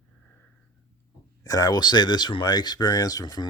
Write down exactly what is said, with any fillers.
And I will say this from my experience and from